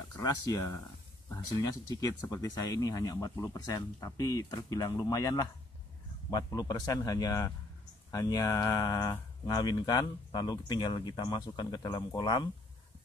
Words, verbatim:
keras ya hasilnya sedikit. Seperti saya ini hanya empat puluh persen, tapi terbilang lumayan lah. Empat puluh persen hanya hanya ngawinkan, lalu tinggal kita masukkan ke dalam kolam.